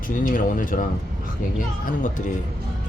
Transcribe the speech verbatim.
준이님이랑 오늘 저랑 얘기하는 것들이